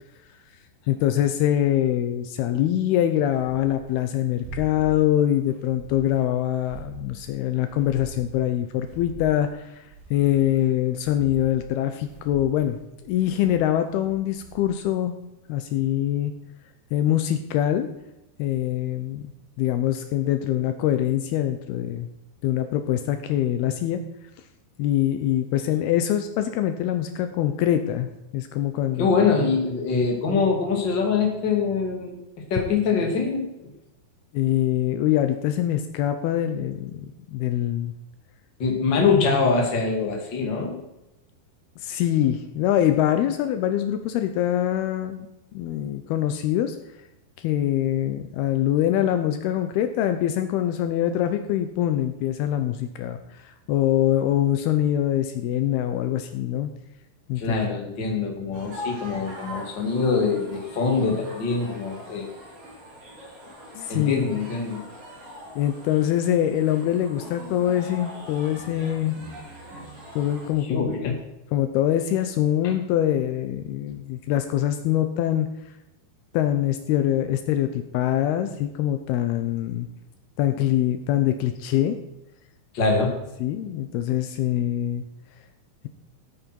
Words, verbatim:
Entonces eh, salía y grababa la plaza de mercado y de pronto grababa, no sé, una conversación por ahí fortuita, eh, el sonido del tráfico, bueno, y generaba todo un discurso así eh, musical, eh, digamos que dentro de una coherencia, dentro de, de una propuesta que él hacía. Y, y, pues en, eso es básicamente la música concreta, es como Qué cuando... bueno. ¿Y eh, cómo, cómo se llama este, este artista que decís? Eh, uy, ahorita se me escapa del, del... Eh, Manu Chao hace algo así, ¿no? Sí, no, hay varios, varios grupos ahorita eh, conocidos que aluden a la música concreta, empiezan con sonido de tráfico y pum, empieza la música, o, o un sonido de sirena o algo así, ¿no? Entonces, Claro, entiendo, como sí, como, como sonido de, de fondo también, como que entiendo, sí, entiendo. entonces eh, el hombre le gusta todo ese, todo ese, todo como, Qué como, bueno. como todo ese asunto de, de las cosas no tan, tan estereo- estereotipadas y como tan, tan, cli- tan de cliché, Claro. ¿sí? Entonces, eh,